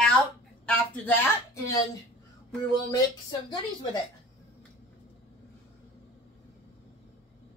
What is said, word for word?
out after that, and we will make some goodies with it.